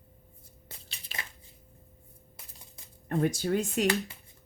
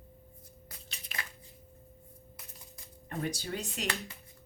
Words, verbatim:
And what should we see?